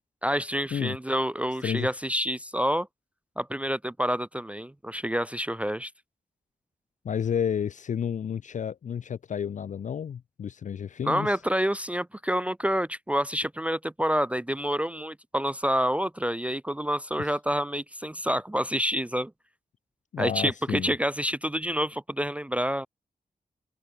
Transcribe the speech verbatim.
A Stranger Hum, Things eu, eu cheguei a Stranger. assistir só a primeira temporada também. Não cheguei a assistir o resto. Mas é, você não, não te, a- não te atraiu nada, não? Do Stranger Não, me Things? atraiu sim, é porque eu nunca, tipo, assisti a primeira temporada, aí demorou muito pra lançar outra, e aí quando lançou eu já tava meio que sem saco pra assistir, sabe? Aí Ah, tinha, porque tinha sim. que assistir tudo de novo pra poder relembrar.